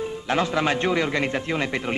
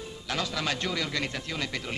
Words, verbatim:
La nostra maggiore organizzazione petrolifera